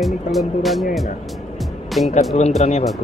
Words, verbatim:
Ini kelenturannya enak. Tingkat kelenturannya bagus.